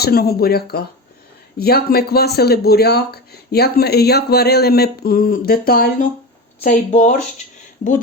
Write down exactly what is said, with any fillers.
квашеного буряка. Як ми квасили буряк, як, ми, як варили ми м, детально цей борщ. Буде